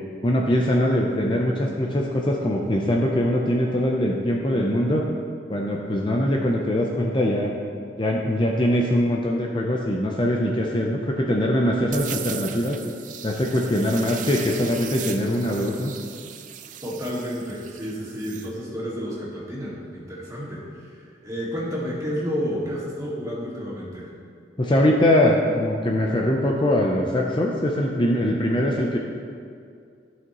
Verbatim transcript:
uno piensa, ¿no? De emprender muchas, muchas cosas como pensando que uno tiene todo el, el tiempo del mundo, cuando pues no, no, ya cuando te das cuenta ya, ya, ya tienes un montón de juegos y no sabes ni qué hacer, ¿no? Creo que tener demasiadas alternativas te hace cuestionar más que, que solamente tener una o dos, ¿no? Totalmente, sí, sí, sí. Entonces tú eres de los que platinan. Interesante. Eh, cuéntame, ¿qué es lo que has estado jugando últimamente? O sea, ahorita como que me aferré un poco a los Dark Souls, es el, prim- el primero es el que